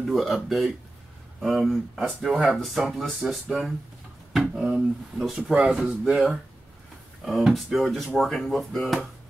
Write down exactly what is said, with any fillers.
do an update. Um, I still have the simplest system. Um, no surprises there. Um, still just working with the